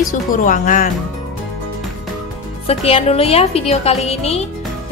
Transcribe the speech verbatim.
suhu ruangan. Sekian dulu ya video kali ini.